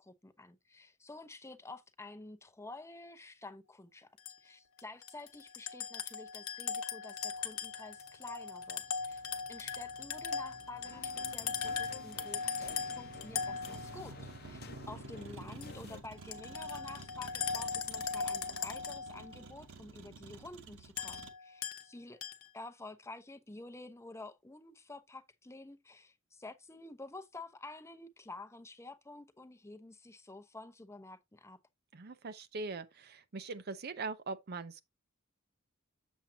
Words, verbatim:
Gruppen an. So entsteht oft eine treue Stammkundschaft. Gleichzeitig besteht natürlich das Risiko, dass der Kundenkreis kleiner wird. In Städten, wo die Nachfrage nach speziellen Produkten hoch ist, funktioniert das ganz gut. Auf dem Land oder bei geringerer Nachfrage braucht es manchmal ein breiteres Angebot, um über die Runden zu kommen. Viele erfolgreiche Bioläden oder Unverpacktläden setzen bewusst auf einen klaren Schwerpunkt und heben sich so von Supermärkten ab. Ah, verstehe. Mich interessiert auch, ob man